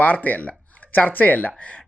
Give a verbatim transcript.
വാർത്തയല്ല, ചർച്ചയല്ല.